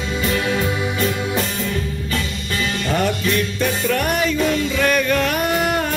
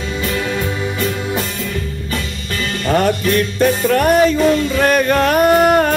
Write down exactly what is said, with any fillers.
Aquí te traigo un regalo.